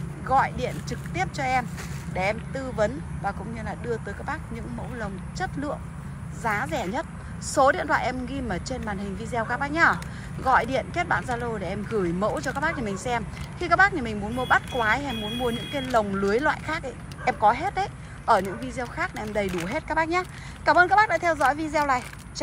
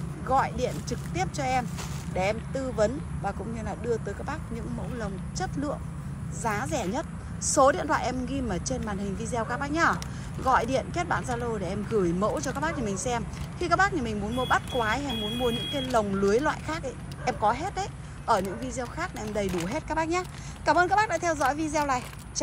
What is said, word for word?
gọi điện trực tiếp cho em để em tư vấn và cũng như là đưa tới các bác những mẫu lồng chất lượng, giá rẻ nhất. Số điện thoại em ghim ở trên màn hình video các bác nhá. Gọi điện kết bạn Zalo để em gửi mẫu cho các bác nhà mình xem. Khi các bác nhà mình muốn mua bắt quái hay muốn mua những cái lồng lưới loại khác ấy, em có hết đấy. Ở những video khác này em đầy đủ hết các bác nhé. Cảm ơn các bác đã theo dõi video này.